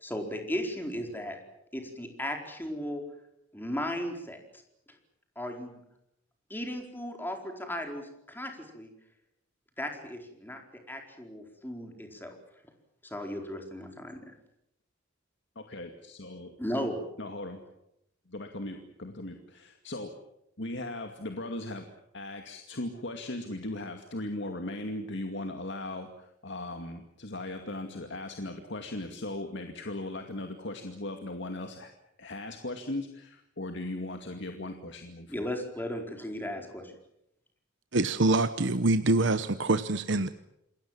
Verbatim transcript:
So the issue is that it's the actual mindset. Are you eating food offered to idols consciously? That's the issue, not the actual food itself. So I'll yield the rest of my time there. Okay, so no, no, hold on. Go back on mute. Go back on mute. So we have the brothers have asked two questions. We do have three more remaining. Do you want to allow um, Tazayathan to ask another question? If so, maybe Trillo would like another question as well if no one else has questions. Or do you want to give one question? Yeah, let's let them continue to ask questions. Hey, Salakia, we do have some questions in